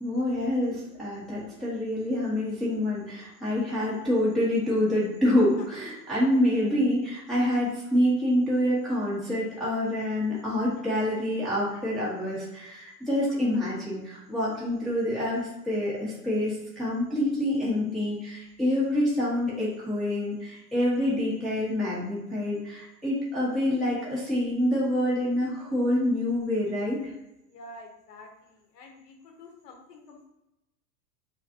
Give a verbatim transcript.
Oh yes, uh, that's the really amazing one. I had totally do that too, and maybe I had sneak into a concert or an art gallery after hours. Just imagine walking through the uh, spa- space completely empty, every sound echoing, every detail magnified. It will be like seeing the world in a whole new way, right? Yeah, exactly. And we could do something